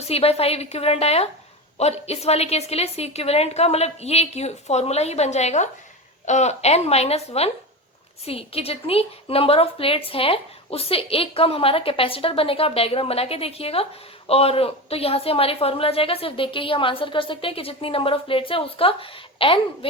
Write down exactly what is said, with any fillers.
C by five equivalent आया, और इस वाले केस के लिए सी इक्विवेलेंट का मतलब ये फॉर्मूला ही बन जाएगा एन माइनस वन सी, कि जितनी नंबर ऑफ प्लेट्स हैं उससे एक कम हमारा कैपेसिटर बनेगा। आप डायग्राम बना के देखिएगा, और तो यहाँ से हमारी फॉर्मूला जाएगा। सिर्फ देख के ही हम आंसर कर सकते हैं कि जितनी नंबर ऑफ प्लेट्स है उसका एन